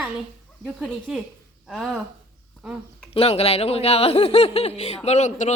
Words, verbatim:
นี่ยกขึ้นอีกสิเออน้องก็ไหลลงมือเก่าบ่ลงตรง